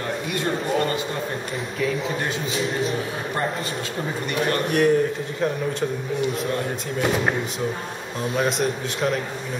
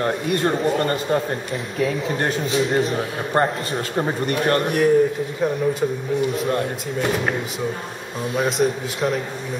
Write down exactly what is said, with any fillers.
Uh, easier to work on that stuff in, in game conditions than it is in a, a practice or a scrimmage with each other? Yeah, because you kind of know each other's moves, uh, your teammates' moves. So, um, like I said, just kind of, you know,